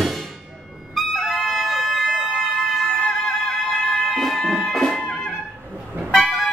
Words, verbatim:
(no speech)